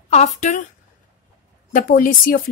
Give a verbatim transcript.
after the policy of